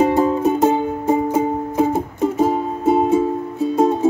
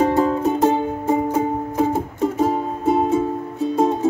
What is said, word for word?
(no speech)